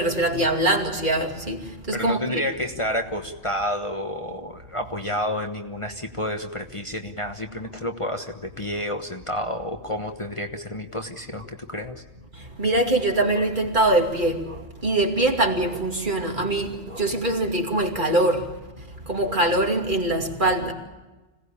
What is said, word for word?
respiratoria hablando, ¿sí? ¿sí? Entonces, pero como no tendría que... que estar acostado, apoyado en ningún tipo de superficie ni nada, simplemente lo puedo hacer de pie o sentado, o cómo tendría que ser mi posición, que tú creas. Mira que yo también lo he intentado de pie, y de pie también funciona. A mí, yo siempre sentí como el calor, como calor en, en la espalda.